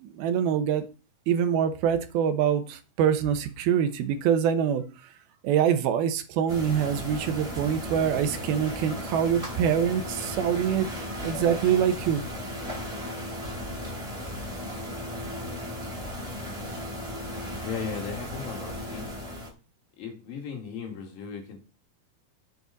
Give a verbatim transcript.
I don't know, get even more practical about personal security because I don't know, A I voice cloning has reached the point where a scammer can call your parents sounding exactly like you. Yeah, yeah, that happens a lot. If, if even here in Brazil, you can